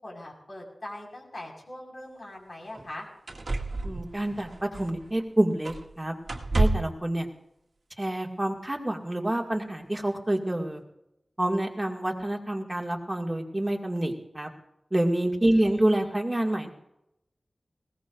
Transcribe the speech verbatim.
คนค่ะเปิดใจตั้งแต่ช่วงเริ่มงานไหมอะคะอืมการจัดประถมนิเทศกลุ่มเล็กครับให้แต่ละคนเนี่ยแชร์ความคาดหวังหรือว่าปัญหาที่เขาเคยเจอพร้อมแนะนำวัฒนธรรมการรับฟังโดยที่ไม่ตำหนิครับหรือมีพี่เลี้ยงดูแลพนักงานใหม่